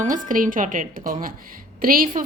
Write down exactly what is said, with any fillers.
Screenshot எடுத்துக்கோங்க. Three